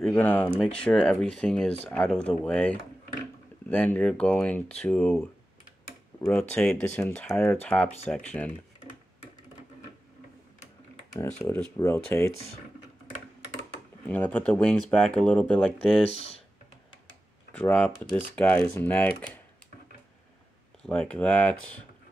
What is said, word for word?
you're gonna make sure everything is out of the way. Then you're going to rotate this entire top section. Alright, so it just rotates. I'm gonna put the wings back a little bit like this. Drop this guy's neck like that.